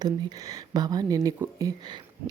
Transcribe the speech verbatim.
చెప్తుంది, బాబా నేను నీకు